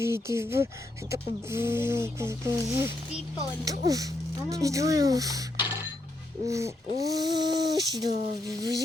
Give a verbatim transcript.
Tipo, Tipo,